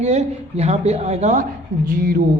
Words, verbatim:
यहाँ पे आएगा जीरो।